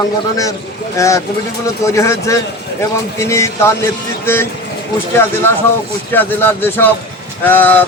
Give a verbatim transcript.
সংগঠনের কমিটিগুলো তৈরি হয়েছে এবং তিনি তার নেতৃত্বে কুষ্টিয়া জেলা সহ কুষ্টিয়া জেলার যেসব